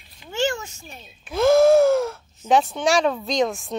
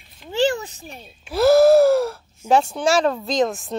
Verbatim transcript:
Real snake. That's not a real snake.